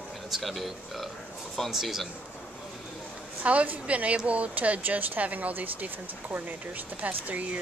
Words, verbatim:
and it's going to be a, a fun season. How have you been able to adjust having all these defensive coordinators the past three years?